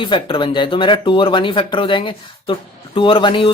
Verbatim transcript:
Factor बन जाए, तो मेरा टू और वन ही फैक्टर हो जाएंगे। तो टू और वन ही